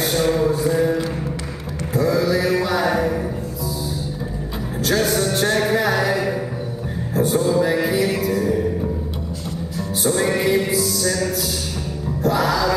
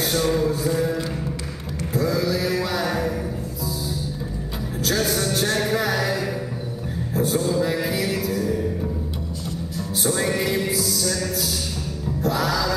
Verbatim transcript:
Chosen pearly whites, just a jackknife as old man kept it, so he keeps it.